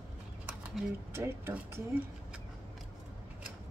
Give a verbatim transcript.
Repeat, okay.